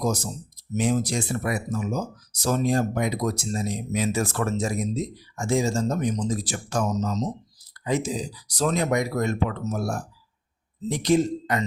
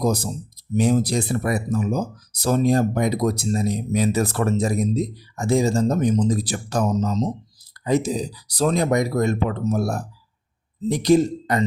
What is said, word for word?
కోసం మేము చేసిన ప్రయత్నంలో సోనియా బయటకు వచ్చిందని మేము తెలుసుకోవడం జరిగింది. అదేవిధంగా మేము ముందుకు చెప్తా ఉన్నాము. అయితే సోనియా బయటకు వెళ్ళిపోవడం వల్ల నిఖిల్ అండ్